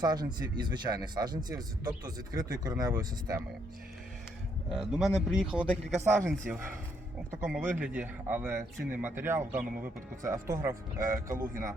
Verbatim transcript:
саджанців і звичайних саджанців, тобто з відкритою кореневою системою. До мене приїхало декілька саджанців в такому вигляді, але цінний матеріал, в даному випадку це автограф Калугіна.